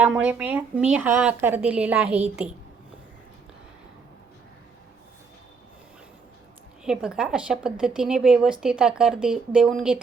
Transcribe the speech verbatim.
त्यामुळे मी मी हा आकार दिलेला आहे इथे. हे बघा, अशा पद्धतीने व्यवस्थित आकार दे देऊन घेतले.